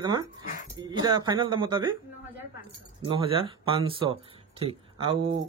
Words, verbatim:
इटा फाइनल दाम तबे नौ हजार पाँच सौ ठीक आउ